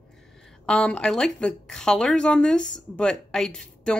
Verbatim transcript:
Um, I like the colors on this, but I don't